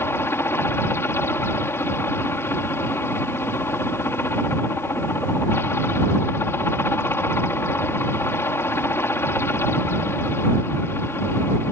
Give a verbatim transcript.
(no speech)